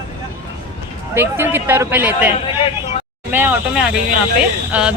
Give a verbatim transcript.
देखती हूँ कितना रुपए लेते हैं। मैं ऑटो में आ गई हूँ यहाँ पे।